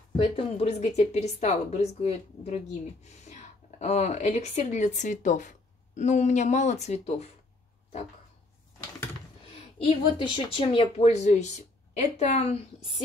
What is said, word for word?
Поэтому брызгать я перестала, брызгаю другими. Эликсир для цветов. Ну, у меня мало цветов. Так. И вот еще чем я пользуюсь. Это